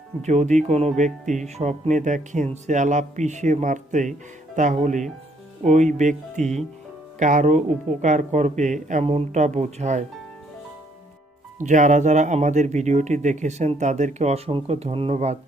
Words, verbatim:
যদি কোনো ব্যক্তি স্বপ্নে দেখেন শ্যালা পিষে মারতে, তাহলে ওই ব্যক্তি কারো উপকার করবে এমনটা বোঝায়। যারা যারা আমাদের ভিডিওটি দেখেছেন তাদেরকে অসংখ্য ধন্যবাদ।